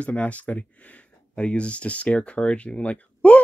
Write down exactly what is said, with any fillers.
the mask that he that he uses to scare Courage, and like, oh!